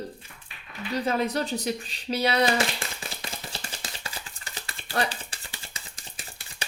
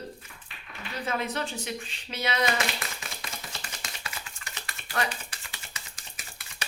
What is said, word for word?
deux vers les autres, je sais plus. Mais il y a... Ouais.